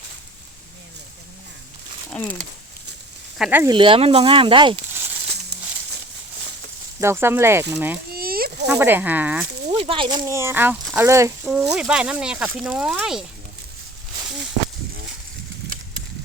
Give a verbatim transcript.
อืมขันอันที่เหลือมันบ่งามได้ดอกซ้ำแหลกนะแม่เข้าไปได้หาอุ้ยใบน้ำแน่เอาเอาเลยอุ้ยใบน้ำแน่ค่ะพี่น้อย